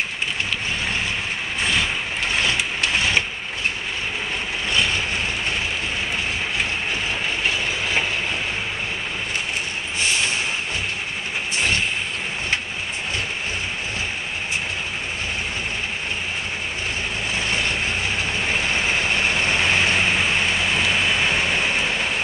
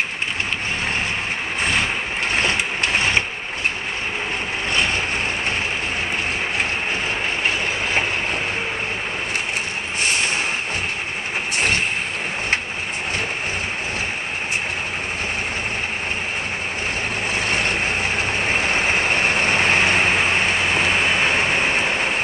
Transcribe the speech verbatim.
(no speech)